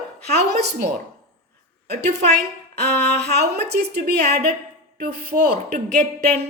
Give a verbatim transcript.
How much more? Uh, to find uh, how much is to be added to four to get ten.